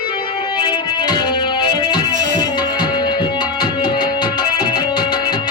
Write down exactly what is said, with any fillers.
(no speech)